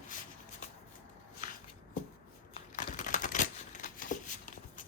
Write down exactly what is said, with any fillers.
(no speech)